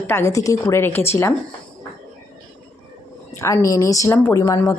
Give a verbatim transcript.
আগে থেকেই কুড়ে রেখেছিলাম। আর নিয়ে নিয়েছিলাম পরিমাণ মতো